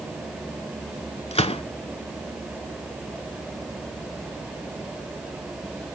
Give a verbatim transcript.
(no speech)